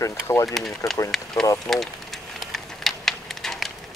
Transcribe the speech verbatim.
Холодильник какой-нибудь аккурат. Ну,